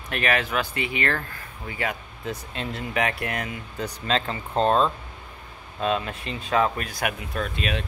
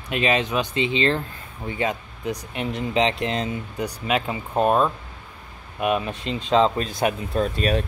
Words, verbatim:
Hey guys, Rusty here. We got this engine back in this Mecum car. Uh, machine shop, we just had them throw it together.